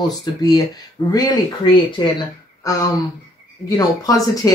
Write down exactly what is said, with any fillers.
supposed to be really creating, um, you know, positive